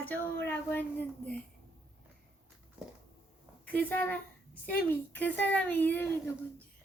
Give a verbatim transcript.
가져오라고 했는데 그 사람 쌤이 그 사람의 이름이 누군지